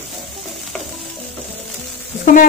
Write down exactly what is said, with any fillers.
इसको मैं